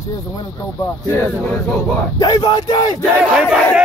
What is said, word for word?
Cheers and winners go by. Cheers and winners go by. Day by day. Day by day.